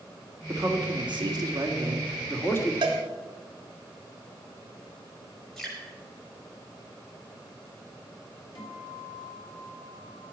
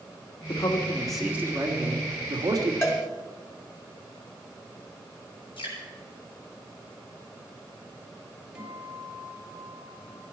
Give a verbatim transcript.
The publican seized his right hand. The horse did.